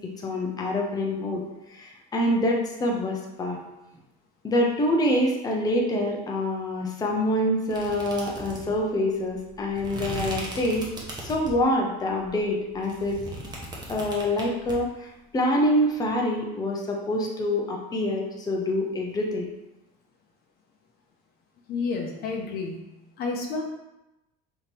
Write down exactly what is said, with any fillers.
it's on aeroplane mode, and that's the worst part. The two days uh, later, uh, someone's uh, uh, surfaces and uh, says, "So what?" The update, as if uh, like a planning fairy was supposed to appear, so do everything. Yes, I agree. I swear